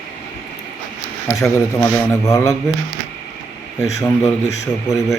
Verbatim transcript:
আশা করি তোমাদের অনেক ভালো লাগবে। এই সুন্দর দৃশ্য পরিবেশ